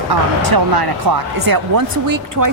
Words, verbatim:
um, till nine o'clock. Is that once a week, twice?